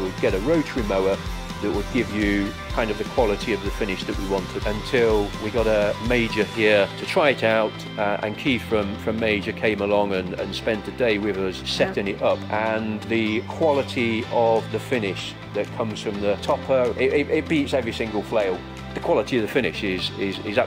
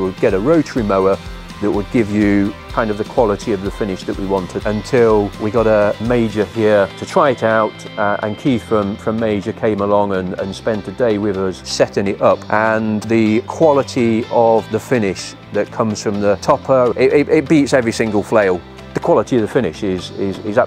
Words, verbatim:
We'll get a rotary mower that would give you kind of the quality of the finish that we wanted, until we got a major here to try it out, uh, and Keith from, from Major came along and, and spent a day with us setting it up, and the quality of the finish that comes from the topper, it, it, it beats every single flail. The quality of the finish is, is, is